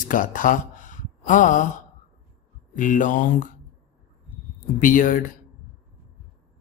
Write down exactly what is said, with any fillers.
Gatha, a long beard